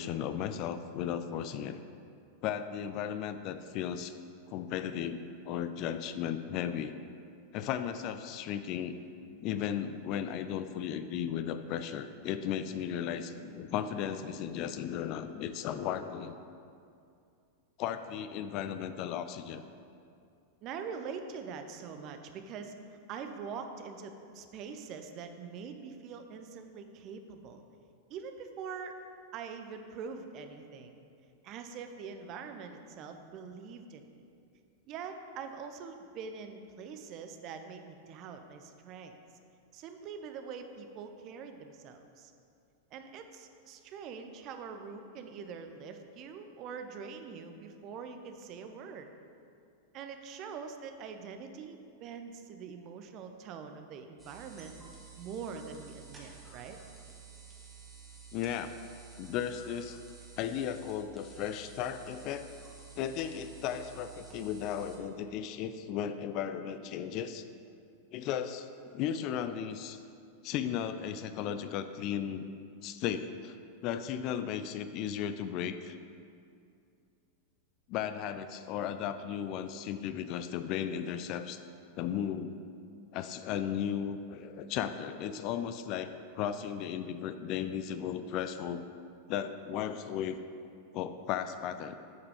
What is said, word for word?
of myself without forcing it. But the environment that feels competitive or judgment heavy, I find myself shrinking even when I don't fully agree with the pressure. It makes me realize confidence isn't just internal, it's a partly, partly environmental oxygen. And I relate to that so much because I've walked into spaces that made me feel instantly capable, even before I even proved anything, as if the environment itself believed in me. Yet, I've also been in places that made me doubt my strengths, simply by the way people carried themselves. And it's strange how a room can either lift you or drain you before you can say a word. And it shows that identity bends to the emotional tone of the environment more than we admit, right? Yeah, there's this idea called the fresh start effect. And I think it ties perfectly with how identity shifts when environment changes. Because new surroundings signal a psychological clean state. That signal makes it easier to break bad habits or adopt new ones simply because the brain intercepts the move as a new chapter. It's almost like crossing the, indiv- the invisible threshold that wipes away past pattern.